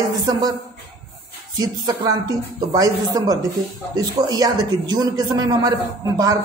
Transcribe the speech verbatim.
बाईस दिसंबर शीत संक्रांति, तो बाईस दिसंबर देखिए, तो इसको याद रखिए। जून के समय में हमारे भारत